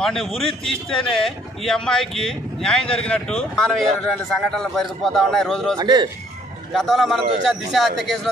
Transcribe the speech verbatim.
వాడిని ఉరి తీస్తేనే ఈ అమ్మాయికి న్యాయం జరిగినట్టు. మానవీయమైనటువంటి సంఘటనలు పెరిగిపోతా ఉన్నాయి రోజు రోజు. గతంలో మనం చూసా దిశ హత్య కేసులో